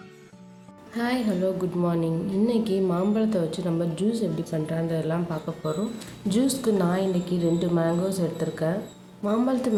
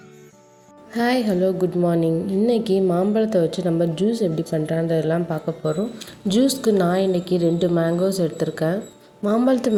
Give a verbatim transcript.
Hi hello good morning. இன்றைக்கி மாம்பழத்தை வச்சு நம்ம ஜூஸ் எப்படி பண்ணுறதெல்லாம் பார்க்க போகிறோம். ஜூஸ்க்கு நான் இன்றைக்கி ரெண்டு மேங்கோஸ் எடுத்திருக்கேன். மாம்பழத்து